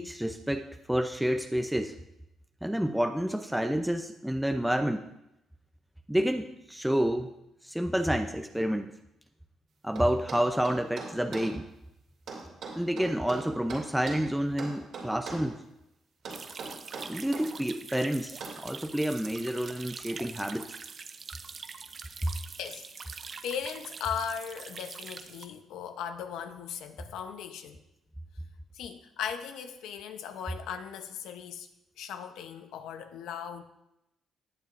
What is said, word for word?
teach respect for shared spaces and the importance of silences in the environment. They can show simple science experiments about how sound affects the brain. And they can also promote silent zones in classrooms. Do you think pe- parents also play a major role in shaping habits? Yes, parents are definitely or are the one who set the foundation. See, I think if parents avoid unnecessary s- shouting or loud